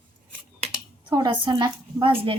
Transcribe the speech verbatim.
थोडासा ना भाजलेला